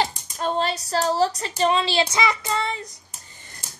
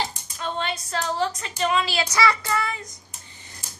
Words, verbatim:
Alright, so looks like they're on the attack, guys.